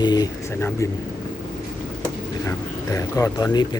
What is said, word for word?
มีสนามบินนะครับแต่ก็ตอนนี้เป็น